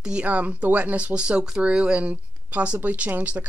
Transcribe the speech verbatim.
the um, the wetness will soak through and possibly change the